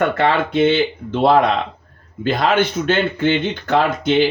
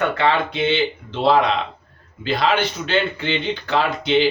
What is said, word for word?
सरकार के द्वारा बिहार स्टूडेंट क्रेडिट कार्ड के